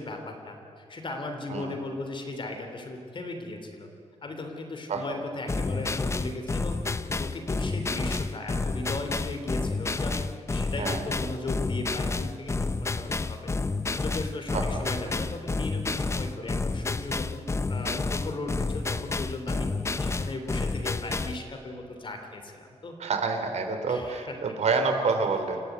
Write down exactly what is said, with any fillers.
ব্যাপারটা, সেটা আমার জীবনে হুম। বলব যে সেই জায়গাটা আসলে থেমে গিয়েছিল। আমি তখন কিন্তু সময়ের আহা! কথা একেবারে ভুলে গেছি এবং প্রতিকূল সেই দৃশ্যটা এত হৃদয় ছুঁয়ে গিয়েছিল যে আমি সেটাই হ্যাঁ, কিন্তু হ্যাঁ। মনোযোগ দিয়ে কাজটা থেকে করতে হবে। যদি আসলে সঠিক সময় আহা! যাবে তখন নিরিবিলি সময় করে একদম সূর্য যখন আ উপর রোল হচ্ছিল তখন পর্যন্ত আমি সেখানে বসে থেকে প্রায় বিশ কাপের মতো চা খেয়েছিলাম। তো হায়, হায়! এটা তো ভয়ানক কথা বললেন।